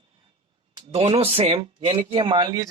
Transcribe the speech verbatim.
दोनों सेम, यानी कि मान लीजिए